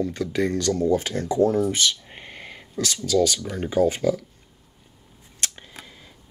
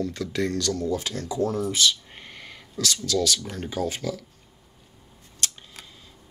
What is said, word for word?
with the dings on the left-hand corners. This one's also going to golf nut.